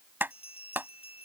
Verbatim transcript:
(no speech)